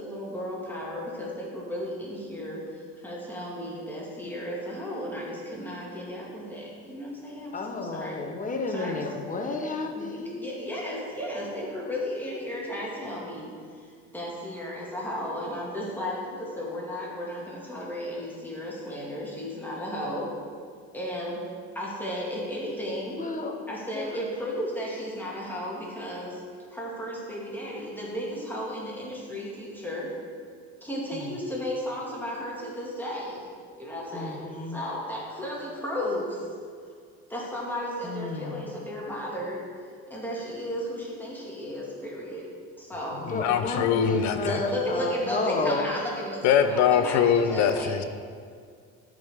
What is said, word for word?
little girl power because they were really in here trying to tell me that Sierra is a hoe, and I just could not get down with that. You know what I'm saying? I'm so sorry. Oh, wait a So I minute. just, What happened? y- yes, yes, they were really in here trying to tell me that Sierra is a hoe, and I'm just like, listen, we're not, we're not going to tolerate any Sierra slander. She's not a hoe. And I said, if anything, Well, I said it proves that she's not a hoe because her first baby daddy, the biggest hoe in the industry, Future, continues to make songs about her to this day. You know what I'm saying? So mm-hmm. that clearly proves that somebody's in their feelings and they're bothered and that she is who she thinks she is, period. So Don't prove nothing. look, look, look at look at coming Oh, out. Look at look at That don't prove nothing.